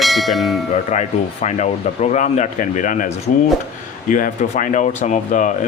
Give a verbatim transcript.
You can uh, try to find out the program that can be run as root. You have to find out some of the